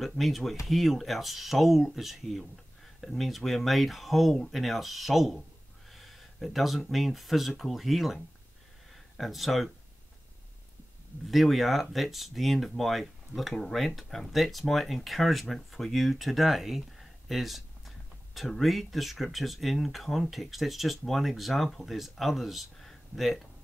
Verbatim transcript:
It means we're healed. Our soul is healed. It means we're made whole in our soul. It doesn't mean physical healing. And so there we are. That's the end of my little rant, and that's my encouragement for you today, is to read the scriptures in context. That's just one example. There's others that